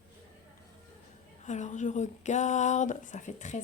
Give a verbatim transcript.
Alors je regarde, ça fait très